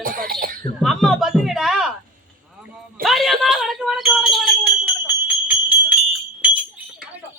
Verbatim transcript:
அம்மா பத்தினிடா. வணக்கம் வணக்கம் வணக்கம் வணக்கம் வணக்கம் வணக்கம்.